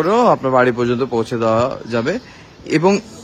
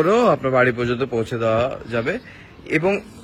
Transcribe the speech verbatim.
আপনার বাড়ি পর্যন্ত পৌঁছে দেওয়া যাবে এবং